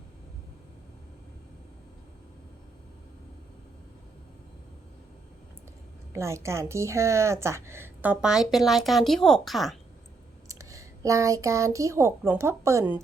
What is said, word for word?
รายการที่ห้าจ้ะต่อไปเป็นรายการที่หกค่ะรายการที่หกหลวงพ่อเปิ่น